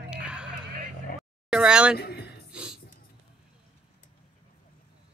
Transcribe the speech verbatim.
Rylan.